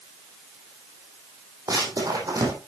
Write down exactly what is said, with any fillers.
(no speech)